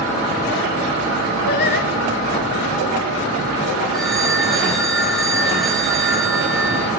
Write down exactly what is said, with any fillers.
(no speech)